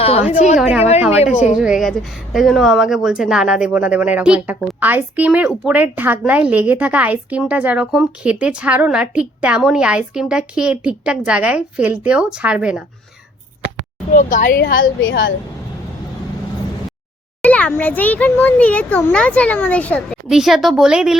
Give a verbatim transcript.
তো আছে ঘরে, আমার খাবারটা শেষ হয়ে গেছে, তাই জন্য আমাকে বলছে না না দেবো না দেবো না এরকম একটা করো। আইসক্রিমের উপরের ঢাকনায় লেগে থাকা আইসক্রিমটা যেরকম খেতে ছাড়ো না, ঠিক তেমনই আইসক্রিমটা খেয়ে ঠিকঠাক জায়গায় ফেলতেও ছাড়বে না। পুরো গাড়ির হাল বেহাল। আমরা যাই এখন মন্দিরে, তোমরাও চলো আমাদের সাথে। দিশা তো বলেই দিল